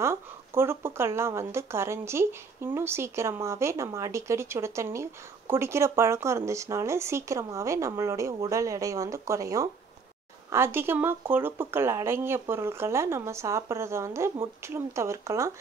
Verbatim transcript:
கொழுப்புக்கள்லாம் வந்து கரைஞ்சி இன்னும் சீக்கிரமாகவே நம்ம அடிக்கடி சுடு தண்ணி குடிக்கிற பழக்கம் இருந்துச்சுனால சீக்கிரமாகவே நம்மளுடைய உடல் எடை வந்து குறையும். அதிகமாக கொழுப்புக்கள் அடங்கிய பொருட்களை நம்ம சாப்பிட்றத வந்து முற்றிலும் தவிர்க்கலாம்.